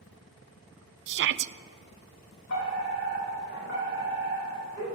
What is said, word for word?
Shit!